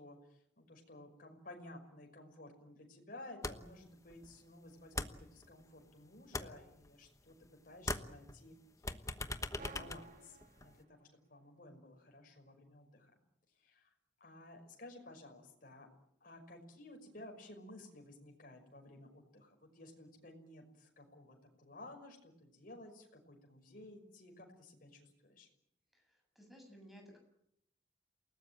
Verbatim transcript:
Ну, то, что понятно и комфортно для тебя, это может быть, ну, вызывать какой-то дискомфорт у мужа, и что ты пытаешься найти баланс для того, чтобы вам обоим было хорошо во время отдыха. А скажи, пожалуйста, а какие у тебя вообще мысли возникают во время отдыха? Вот если у тебя нет какого-то плана, что-то делать, в какой-то музей идти, как ты себя чувствуешь? Ты знаешь, для меня это